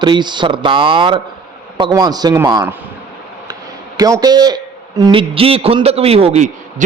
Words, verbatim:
ਮੰਤਰੀ ਸਰਦਾਰ ਭਗਵੰਤ ਸਿੰਘ ਮਾਨ, क्योंकि निजी खुंदक भी होगी।